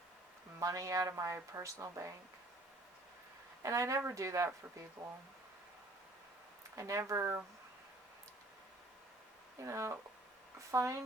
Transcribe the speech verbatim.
money out of my personal bank. And I never do that for people. I never, you know, find